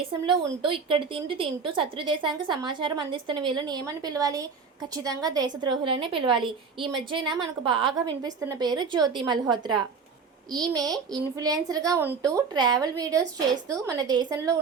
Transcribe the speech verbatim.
దేశంలో ఉంటూ ఇక్కడ తిండి తింటూ శత్రు దేశానికి సమాచారం అందిస్తున్న వీళ్ళని ఏమని పిలవాలి? ఖచ్చితంగా దేశద్రోహులనే పిలవాలి. ఈ మధ్యన మనకు బాగా వినిపిస్తున్న పేరు జ్యోతి మల్హోత్రా. ఈమె ఇన్ఫ్లుయెన్సర్గా ఉంటూ ట్రావెల్ వీడియోస్ చేస్తూ మన దేశంలో